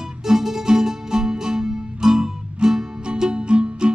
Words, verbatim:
(no speech)